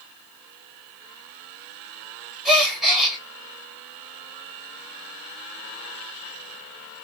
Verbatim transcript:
(no speech)